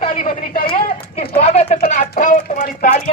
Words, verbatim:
ताली बजनी चाहिए कि स्वागत इतना अच्छा हो, तुम्हारी तालियां